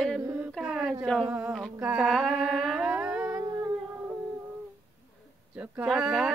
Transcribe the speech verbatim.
Buka cokan, cokan.